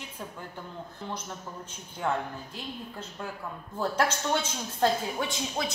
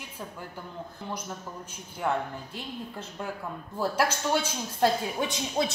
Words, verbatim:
Поэтому можно получить реальные деньги кэшбэком. Вот, так что очень, кстати, очень-очень